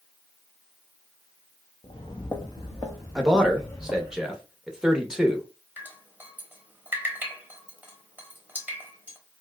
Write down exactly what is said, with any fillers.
I bought her, said Jeff, at thirty-two.